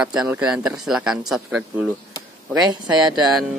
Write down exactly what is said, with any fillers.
channel Gelanter silahkan subscribe dulu. Oke, saya dan